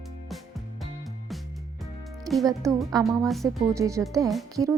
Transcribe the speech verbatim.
ಇವತ್ತು ಅಮಾವಾಸ್ಯೆ ಪೂಜೆ ಜೊತೆ ಕಿರು